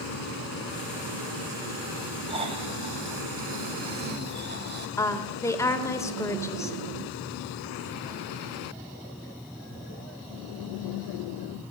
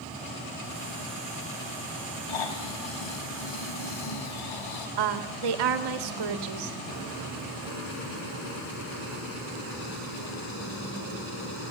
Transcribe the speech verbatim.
Uh, they are my scourges.